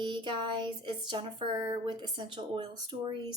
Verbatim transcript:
Hey guys, it's Jennifer with Essential Oil Stories.